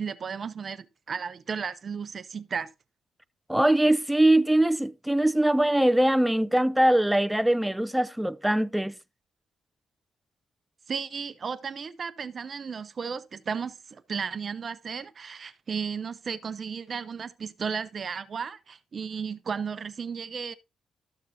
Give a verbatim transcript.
Le podemos poner al ladito las lucecitas. Oye, sí, tienes, tienes una buena idea. Me encanta la idea de medusas flotantes. Sí, o también estaba pensando en los juegos que estamos planeando hacer, eh, no sé, conseguir algunas pistolas de agua y cuando recién llegue